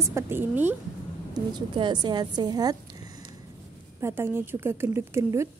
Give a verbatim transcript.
seperti ini. Ini juga sehat-sehat, batangnya juga gendut-gendut.